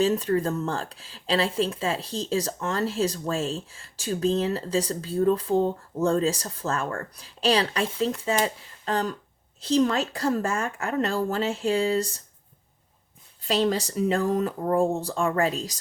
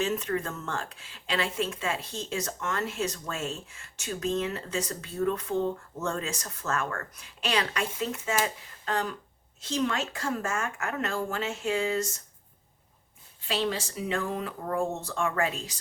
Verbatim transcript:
been through the muck, and I think that he is on his way to being this beautiful lotus flower. And I think that um, he might come back, I don't know, one of his famous known roles already.